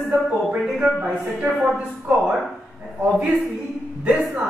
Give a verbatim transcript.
is the perpendicular bisector for this chord. Obviously, this line